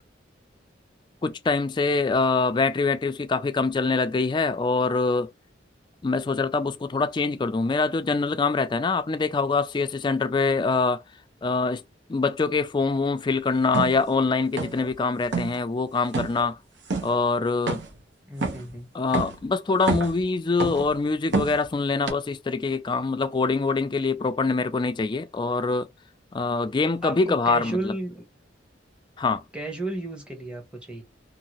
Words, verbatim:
कुछ टाइम से बैटरी वैटरी उसकी काफ़ी कम चलने लग गई है। और मैं सोच रहा था अब उसको थोड़ा चेंज कर दूं। मेरा जो जनरल काम रहता है ना, आपने देखा होगा सी एस सी सेंटर पे अ, अ, इस- बच्चों के फॉर्म वॉर्म फिल करना या ऑनलाइन के जितने भी काम रहते हैं वो काम करना। और हम्म, हम्म, हम्म। अ, बस थोड़ा मूवीज और म्यूजिक वगैरह सुन लेना, बस इस तरीके के काम। मतलब कोडिंग वोडिंग के लिए प्रॉपर मेरे को नहीं चाहिए। और गेम कभी आपको कभार, कैजुअल मतलब। हाँ। कैजुअल यूज के लिए आपको चाहिए।